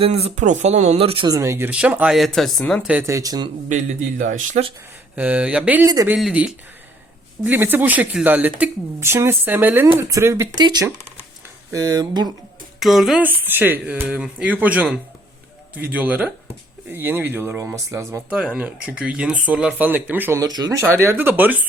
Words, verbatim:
Denizi Pro falan onları çözmeye girişeceğim. A Y T açısından. T T için belli değil daha işler. Ee, ya belli de belli değil. Limiti bu şekilde hallettik. Şimdi S M L'nin de türevi bittiği için e, bu gördüğünüz şey e, Eyüp Hoca'nın videoları, yeni videoları olması lazım hatta yani, çünkü yeni sorular falan eklemiş, onları çözmüş. Her yerde de barış